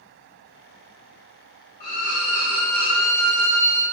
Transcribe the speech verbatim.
(no speech)